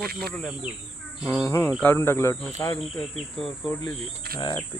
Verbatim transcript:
मोठ मोठं लॅम्ब होतं. हं काढून टाकलं वाटतं. काढून ती तोडली ती.